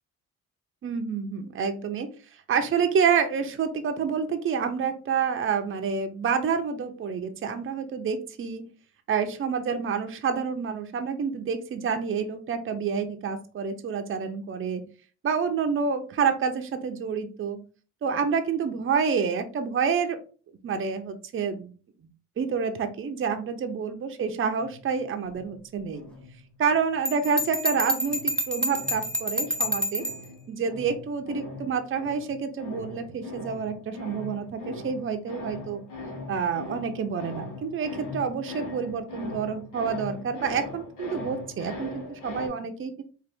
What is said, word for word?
হুম, হুম, হুম। একদমই। আসলে কি আ সত্যি কথা বলতে কি আমরা একটা আ মানে বাধার মধ্যে পড়ে গেছি। আমরা হয়তো দেখছি আ সমাজের মানুষ, সাধারণ মানুষ আমরা কিন্তু দেখছি জানি এই লোকটা একটা বেআইনি কাজ করে, চোরাচালান করে বা অন্যান্য খারাপ কাজের সাথে জড়িত। তো আমরা কিন্তু ভয়ে একটা ভয়ের মানে হচ্ছে ভিতরে থাকি যে আমরা যে বলব সেই সাহসটাই আমাদের হচ্ছে নেই। কারণ আ দেখা যাচ্ছে একটা রাজনৈতিক প্রভাব কাজ করে সমাজে। যদি একটু অতিরিক্ত মাত্রা হয় সেক্ষেত্রে বললে ফেঁসে যাওয়ার একটা সম্ভাবনা থাকে। সেই ভয়তেও হয়তো আ অনেকে বলে না। কিন্তু এক্ষেত্রে অবশ্যই পরিবর্তন দর হওয়া দরকার বা এখন কিন্তু হচ্ছে। এখন কিন্তু সবাই অনেকেই কিন্তু